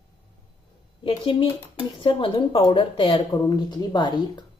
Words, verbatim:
याची मी मिक्सरमधून पावडर तयार करून घेतली बारीक.